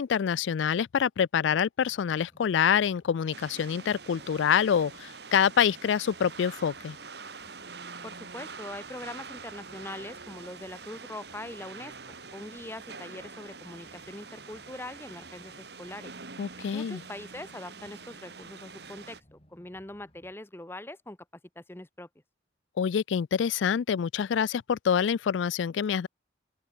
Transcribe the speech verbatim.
internacionales para preparar al personal escolar en comunicación intercultural o cada país crea su propio enfoque? Por supuesto, hay programas internacionales como los de la Cruz Roja y la UNESCO, con guías y talleres sobre comunicación intercultural y emergencias escolares. Ok. Muchos países adaptan estos recursos a su contexto, combinando materiales globales con capacitaciones propias. Oye, qué interesante. Muchas gracias por toda la información que me has